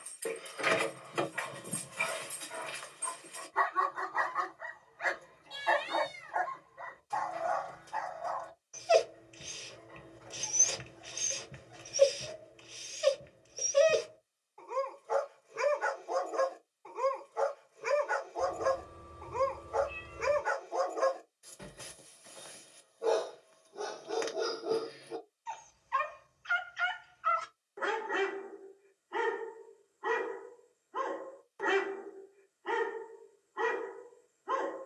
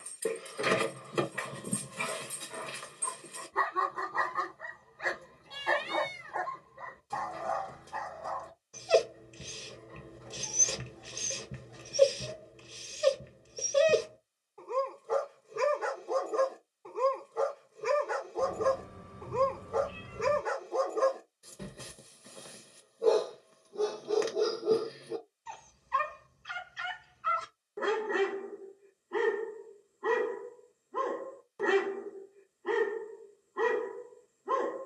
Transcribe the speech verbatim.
(no speech)